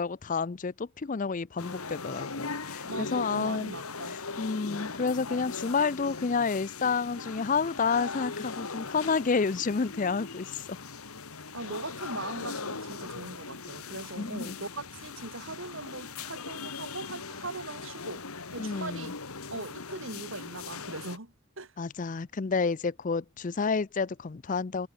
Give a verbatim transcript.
하고 다음 주에 또 피곤하고 이 반복되더라고요. 그래서 아, 음, 그래서 그냥 주말도 그냥 일상 중에 하루다 생각하고 좀 편하게 요즘은 대하고 있어. 아, 너 같은 마음가짐 진짜 좋은 것 같아요. 그래서 어, 음, 너같이 진짜 하루는 뭐 활동하고 하- 하루는 쉬고 그 주말이 음. 어 이틀인 이유가 있나 봐. 그래서 맞아. 근데 이제 곧 주사일제도 검토한다고